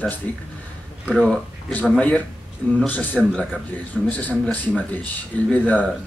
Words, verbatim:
fantàstic, però Svanmeier no s'assembla a cap d'ells, només s'assembla a si mateix. Ell ve de,